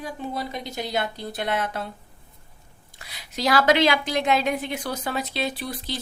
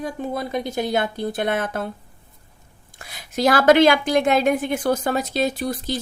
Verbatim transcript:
Move on करके चली जाती हूँ, चला जाता हूँ। तो यहाँ पर भी आपके लिए गाइडेंस है कि सोच समझ के चूज कीजिए।